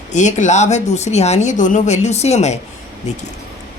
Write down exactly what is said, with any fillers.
एक लाभ है दूसरी हानि है, दोनों वैल्यू सेम है। देखिए